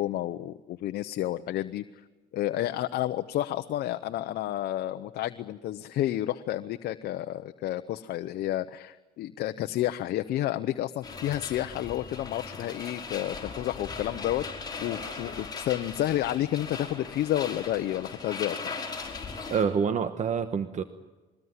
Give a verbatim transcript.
روما و- وفينيسيا والحاجات دي. آه، انا أنا بصراحه اصلا انا انا متعجب انت ازاي رحت امريكا ك كفسحه هي ك- كسياحه. هي فيها امريكا اصلا فيها سياحه اللي هو كده ما اعرفش فيها ايه ك- كفسح والكلام دوت. و- وكان سهل عليك ان انت تاخد الفيزا ولا ده ايه ولا خدتها ازاي اصلا؟ آه، هو انا وقتها كنت